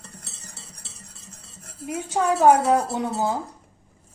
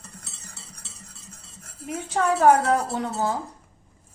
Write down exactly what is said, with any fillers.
bir çay bardağı unumu